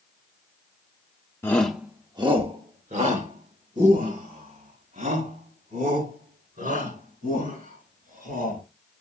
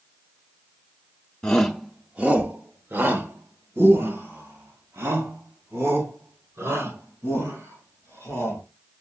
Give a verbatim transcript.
(no speech)